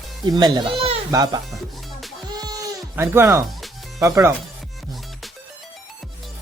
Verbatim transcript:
ഇമ്മല്ല ബാപ്പ ബാപ്പ അനക്ക് വേണോ പപ്പടം?